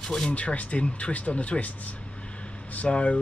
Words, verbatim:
put an interesting twist on the twists. So